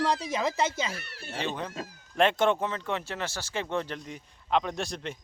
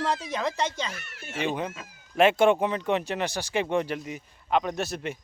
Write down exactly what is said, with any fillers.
માતાજી હવે તાક્યા છે એવું એમ. લાઈક કરો, કોમેન્ટ કરો, ચેનલ સબસ્ક્રાઇબ કરો જલ્દી. આપણે દશરથભાઈ